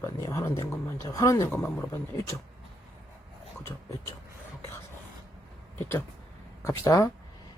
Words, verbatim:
물어봤네요. 환원된 것만. 자, 환원된 것만 물어봤네요. 이쪽. 그죠? 이쪽. 이렇게 가서. 됐죠? 갑시다.